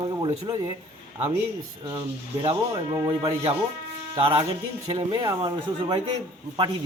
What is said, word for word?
আমাকে বলেছিল যে আমি বেরাবো এবং ওই বাড়ি যাব, তার আগের দিন ছেলে মেয়ে আমার শ্বশুরবাড়িতে পাঠিয়ে